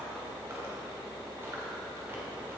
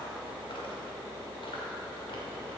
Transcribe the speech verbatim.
(no speech)